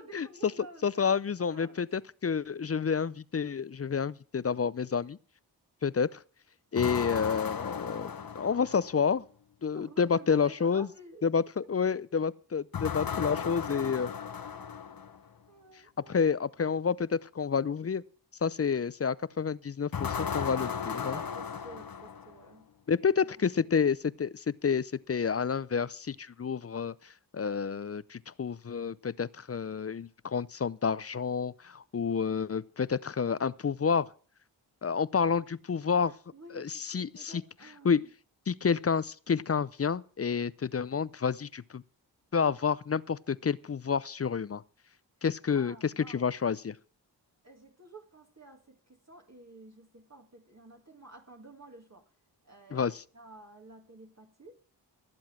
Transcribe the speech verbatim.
Ça, ça- ça sera amusant, mais peut-être que je vais inviter, je vais inviter d'abord mes amis, peut-être. Et euh, on va s'asseoir, de- débattre la chose, débattre, ouais, débattre, débattre la chose et euh, après, après on va peut-être qu'on va l'ouvrir. Ça, c'est, c'est à quatre-vingt-dix-neuf pour cent qu'on va l'ouvrir, hein. C'est sûr, c'est sûr. Mais peut-être que c'était, c'était, c'était, c'était à l'inverse. Si tu l'ouvres, euh, tu trouves euh, peut-être euh, une grande somme d'argent ou euh, peut-être euh, un pouvoir. Euh, en parlant du pouvoir, Oui, euh, si, c'est vrai. si, Ah, oui, si quelqu'un, si quelqu'un vient et te demande, vas-y, tu peux, peux avoir n'importe quel pouvoir surhumain. Qu'est-ce que, ah, qu'est-ce que tu vas waouh. choisir? Euh, J'ai toujours pensé à cette question et je sais pas en fait. Il y en a tellement. Attends, donne-moi le choix. Euh, Il Vas-y. y a la télépathie,